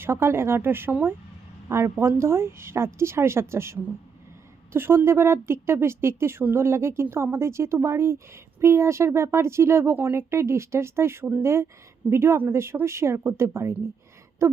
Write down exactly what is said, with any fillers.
সকাল এগারোটার সময় আর বন্ধ হয় রাত্রি সাড়ে সাতটার সময়। তো সন্ধেবেলার দিকটা বেশ দেখতে সুন্দর লাগে, কিন্তু আমাদের যেহেতু বাড়ি ফিরে আসার ব্যাপার ছিল এবং অনেকটাই ডিস্টেন্স, তাই সন্ধে ভিডিও আপনাদের সঙ্গে শেয়ার করতে পারিনি। তো